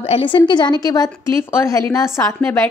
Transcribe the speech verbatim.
Allison के जाने के बाद क्लिफ और हेलेना साथ में बैठ